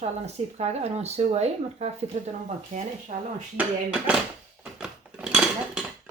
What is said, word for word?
insha Allah nasiibkaaga ana waan soo waayay marka fikradan baan keenay insha Allah waan shiiday